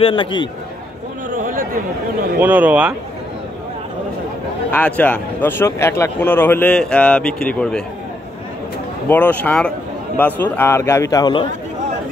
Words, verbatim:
নাকি পনেরো? আচ্ছা দর্শক, এক লাখ পনেরো হলে বিক্রি করবে। বড় ষাঁড় বাছুর, আর গাভিটা হলো